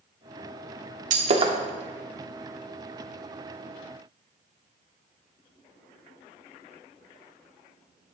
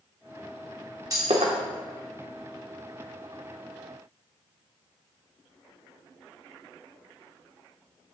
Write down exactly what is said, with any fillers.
(no speech)